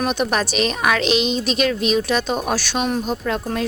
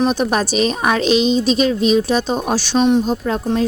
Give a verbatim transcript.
মতো বাজে আর এই দিকের ভিউটা তো অসম্ভব রকমের